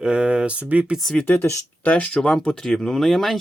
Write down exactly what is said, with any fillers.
е, собі підсвітити те, що вам потрібно. Воно є менше.